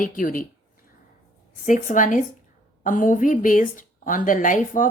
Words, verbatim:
Curie. Sixth one is a movie based on the life of